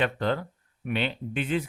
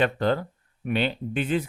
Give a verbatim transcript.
chapter में disease